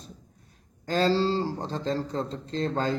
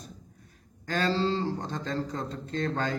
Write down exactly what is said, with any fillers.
n অর্থাৎ n K by